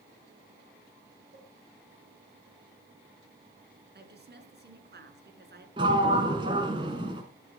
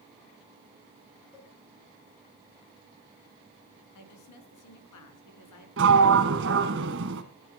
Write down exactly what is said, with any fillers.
I've dismissed this new class because I